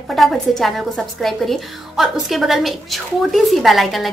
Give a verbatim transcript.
फटाफट से चैनल को सब्सक्राइब करिए और उसके बगल में एक छोटी सी बेल आइकन